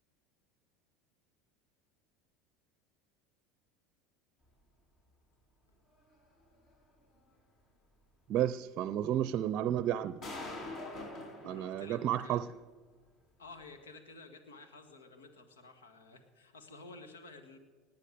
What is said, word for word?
بس فانا ما اظنش ان المعلومه دي عندك. انا جت معاك حظ. اه، هي كده كده جت معايا حظ، انا رميتها بصراحه. اصل هو اللي شبه